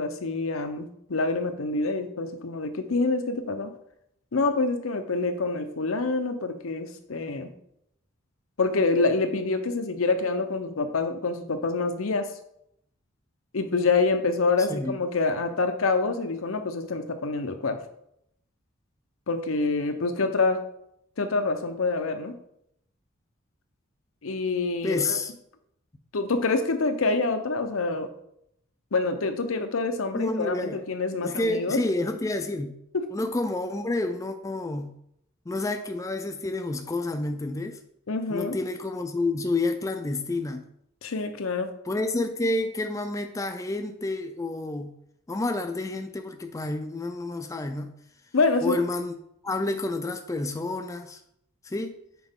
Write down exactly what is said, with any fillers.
así, um, lágrima tendida, y fue así como de, ¿qué tienes? ¿Qué te pasó? No, pues es que me peleé con el fulano porque este, porque le, le pidió que se siguiera quedando con sus papás, con sus papás más días. Y pues ya ella empezó ahora así Sí. como que a atar cabos y dijo, no, pues este me está poniendo el cuerno. Porque, pues, ¿qué otra, qué otra razón puede haber, no? Y Pues, ¿tú, tú crees que, te- que haya otra? O sea, bueno, te- tú, tienes- tú eres hombre y no, no, seguramente mira, tienes es más que sí, amigos. eso te iba a decir. Uno como hombre, uno, uno sabe que uno a veces tiene sus cosas, ¿me entendés? Uno Ujú. tiene como su, su vida clandestina. Sí, claro. Puede ser que, que el man meta gente o vamos a hablar de gente porque pues ahí uno no, no sabe, ¿no? Bueno, O el sí. man hable con otras personas, ¿sí?